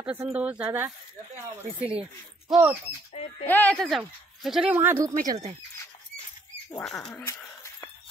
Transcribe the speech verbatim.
पसंद हो ज्यादा, इसीलिए हो ए तो जाओ। तो चलिए वहाँ धूप में चलते हैं। वाह